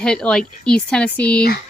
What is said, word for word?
hit like East Tennessee